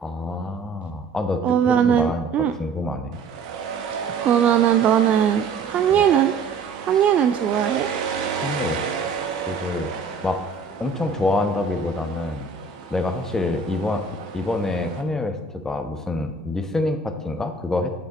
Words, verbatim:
아, 아, 나 좀 그렇게 그러면은, 말하니까 응. 궁금하네. 그러면은 너는 한예는? 한예는 좋아해? 한국 그걸 막 엄청 좋아한다기보다는 내가 사실 이번, 이번에 카니에 웨스트가 무슨 리스닝 파티인가? 그거